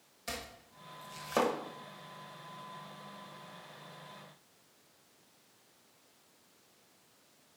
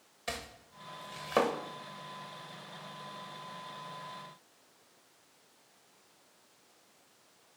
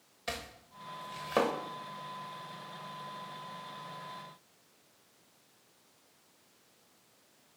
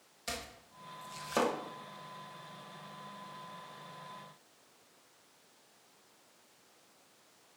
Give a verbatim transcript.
(no speech)